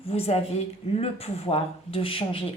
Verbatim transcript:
vous avez le pouvoir de changer